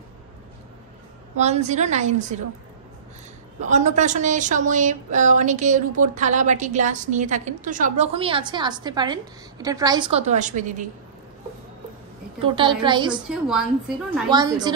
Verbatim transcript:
One zero nine zero. অন্নপ্রাশনের সময়ে অনেকে রূপোর থালা বাটি গ্লাস নিয়ে থাকেন, তো সব রকমই আছে, আসতে পারেন। এটার প্রাইস কত আসবে দিদি? Total price one zero nine zero.